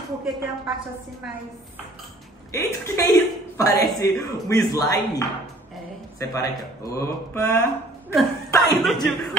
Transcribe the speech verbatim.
Porque tem a parte assim mais... Eita, o que é isso? Parece um slime. É. Separa aqui, ó. Opa! Tá indo de...